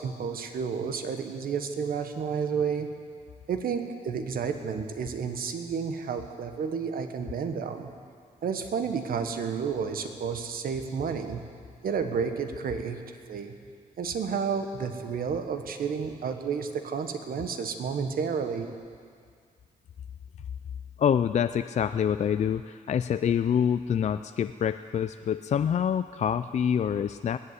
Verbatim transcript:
imposed rules are the easiest to rationalize away. I think the excitement is in seeing how cleverly I can bend them. And it's funny because your rule is supposed to save money, yet I break it creatively. And somehow the thrill of cheating outweighs the consequences momentarily. Oh, that's exactly what I do. I set a rule to not skip breakfast, but somehow coffee or a snack